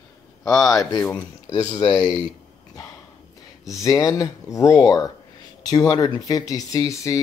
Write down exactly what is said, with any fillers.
Alright people, this is a Zen Roar two hundred fifty c c